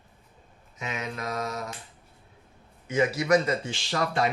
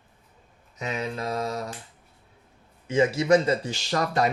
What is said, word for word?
And uh, yeah, given that the shaft diameter